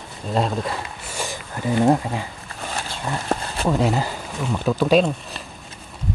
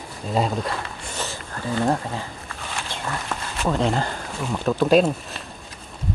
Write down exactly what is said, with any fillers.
Đây đây được. Ở đây nữa cả nhà. Ôi đây nè, mặc tốt tung té luôn.